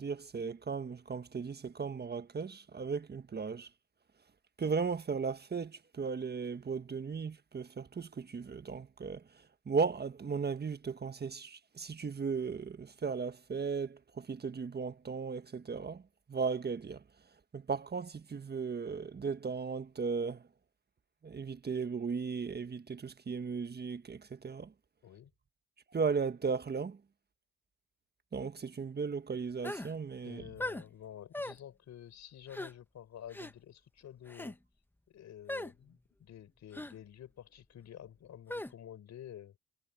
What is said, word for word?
Dire c'est comme, comme je t'ai dit, c'est comme Marrakech avec une plage. Tu peux vraiment faire la fête, tu peux aller boîte de nuit, tu peux faire tout ce que tu veux. Donc, euh, moi, à t- mon avis, je te conseille, si, si tu veux faire la fête, profiter du bon temps, et cetera, va à Agadir. Mais par contre, si tu veux détente, euh, éviter les bruits, éviter tout ce qui est musique, et cetera, Oui. tu peux aller à Dakhla. Donc, c'est une belle localisation, Et mais euh, bon, disons que si jamais je pars à Agadir, est-ce que tu as des, euh, des, des, des lieux particuliers à, m- à me recommander? euh,